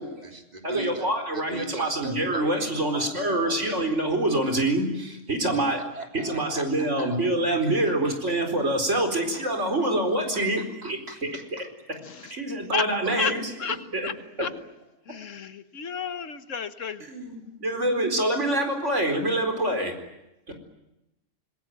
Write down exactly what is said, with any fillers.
I think your partner right here talking about some Jerry West was on the Spurs. He don't even know who was on the team. He talking about he talking about some um, Bill Laimbeer was playing for the Celtics. He don't know who was on what team. He just throwing out names. Yo, this guy's crazy. So let me let him play. Let me let him play.